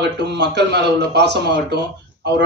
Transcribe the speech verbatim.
மக்கள் மேல உள்ள பாசமாகட்டும், அவரோட